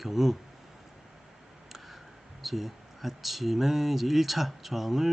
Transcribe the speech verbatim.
경우 이제 아침에 이제 일 차 저항을